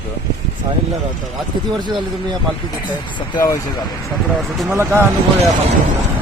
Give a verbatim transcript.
साहिलला राहतात. आज किती वर्ष झाली तुम्ही या पालखीत येत आहे? सतरा वर्ष झाले. सतरा वर्ष. तुम्हाला काय अनुभव आहे या पालखीचा?